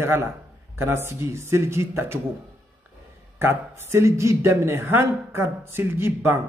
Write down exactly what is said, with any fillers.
Tagala kana sigi seliji tacogo ka seliji daminɛ han ka seliji ban